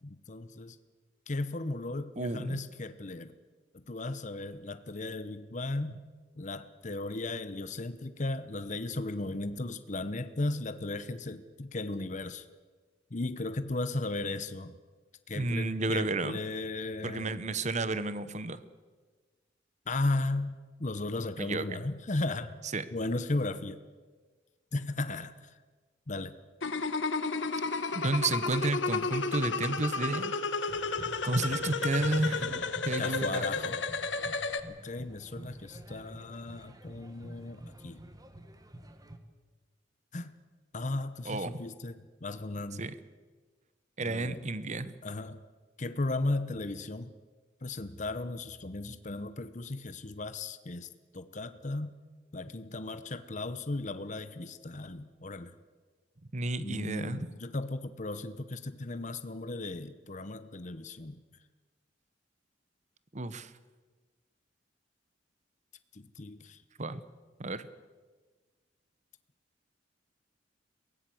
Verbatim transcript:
Entonces, ¿qué formuló Uh, Johannes Kepler? Tú vas a ver la teoría del Big Bang, la teoría heliocéntrica, las leyes sobre el movimiento de los planetas y la teoría geocéntrica del universo. Y creo que tú vas a ver eso. mm, Kepler, yo creo que no. Porque me, me Kepler. suena, pero me confundo. Ah, los dos la Me sacamos equivoqué. mal. Sí. Bueno, es geografía. Dale. ¿Dónde se encuentra el conjunto de templos de... ¿Cómo se dice esto? Ka- Cajuarajo. Ok, me suena que está como aquí. Ah, tú sí Oh, supiste. Vas ganando. sí. Era en India. Ajá. ¿Qué programa de televisión presentaron en sus comienzos Penélope Cruz y Jesús Vázquez? Tocata, La Quinta Marcha, Aplauso y La Bola de Cristal. Órale. Ni idea. Mm, yo tampoco, pero siento que este tiene más nombre de programa de televisión. Uf. Tic, tic. Fua. A ver.